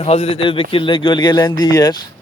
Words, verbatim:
Hazreti Ebubekir'le gölgelendiği yer.